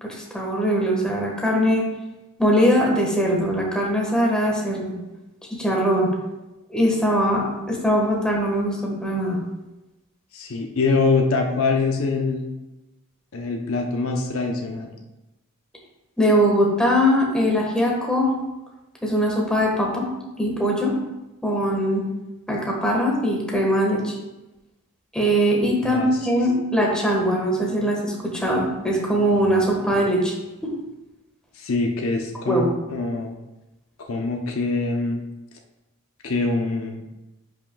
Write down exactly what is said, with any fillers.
pero está horrible. O sea, era carne molida de cerdo, la carne asada era de cerdo, chicharrón. Y estaba, estaba fatal, no me gustó para nada. Sí, y de Bogotá, ¿cuál es el, el plato más tradicional? De Bogotá, el ajiaco, que es una sopa de papa y pollo con alcaparras y crema de leche. Eh, y Gracias. también la changua, no sé si la has escuchado, es como una sopa de leche. Sí, que es como, Huevo. como que, que un,